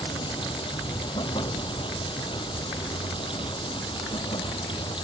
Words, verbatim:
(no speech)